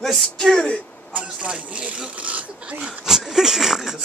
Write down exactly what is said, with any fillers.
Let's get it. I was like, nigga,